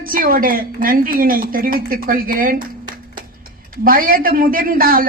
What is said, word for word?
நன்றியினை தெரிவித்துக் கொள்கிறேன். வயது முதிர்ந்தால்